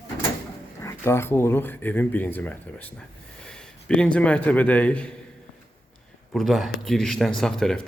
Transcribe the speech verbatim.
Daxil oluruq evin birinci mərtəbəsinə. Birinci mərtəbədəyik. Burada girişdən sağ tərəfdə